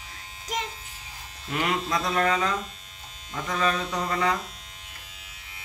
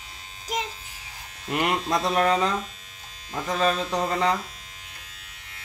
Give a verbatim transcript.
হুম মাথা লড়ানো, মাথা লড়ালে তো হবে না।